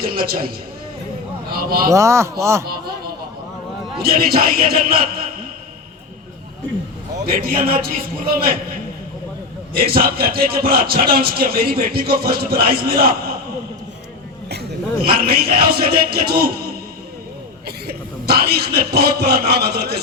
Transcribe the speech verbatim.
जन्नत चाहिए। वाह वाह, मुझे भी चाहिए जन्नत। बेटियां नाची स्कूलों में, एक साथ कहते हैं कि बड़ा अच्छा डांस किया, मेरी बेटी को फर्स्ट प्राइज मिला। मर नहीं गया उसे देख के तू। तारीख में बहुत बड़ा नाम हजरत